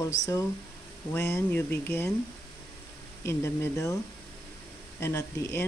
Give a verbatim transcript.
Also, when you begin, in the middle, and at the end